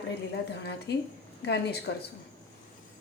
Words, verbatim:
આપણે લીલા ધાણાથી ગાર્નિશ કરશું.